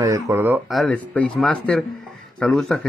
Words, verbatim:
Recordó al Space Master. Saludos a